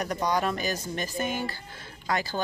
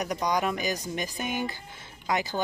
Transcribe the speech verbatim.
The bottom is missing. I collect